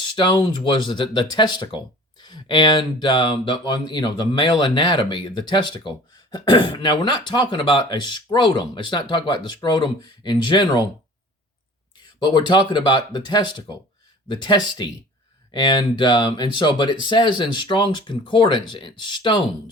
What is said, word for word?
stones was the, the testicle, and um, the on you know the male anatomy, the testicle. Now we're not talking about a scrotum. It's not talking about the scrotum in general, but we're talking about the testicle, the testy, and um, and so. But it says in Strong's Concordance, stones.